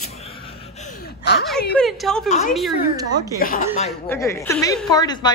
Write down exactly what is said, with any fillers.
I, I couldn't tell if it was I me or you talking. My role. Okay, the main part is my